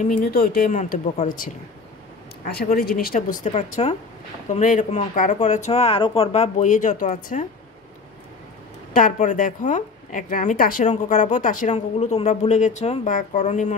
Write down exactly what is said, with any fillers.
মিনু তো ওইটাই মন্তব্য করেছিল। আশা করি জিনিসটা বুঝতে পারছ। তোমরা এরকম অঙ্ক আরও করেছ, আরও করবা, বইয়ে যত আছে। তারপরে দেখো একটা আমি তাসের অঙ্ক করাবো। তাসের অঙ্কগুলো তোমরা ভুলে গেছো বা করনি।